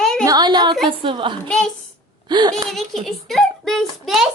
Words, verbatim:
Evet, ne alakası bakın. var? beş. bir, iki, üç, dört, beş. beş.